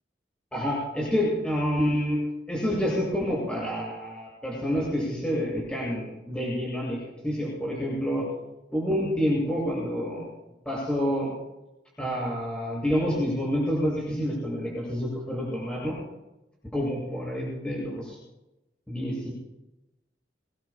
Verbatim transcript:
Ajá, es que um, eso ya son como para personas que sí se dedican de lleno al ejercicio. Por ejemplo, hubo un tiempo cuando pasó, ah, digamos, mis momentos más difíciles con el ejercicio, que fue retomarlo, como por ahí de los diez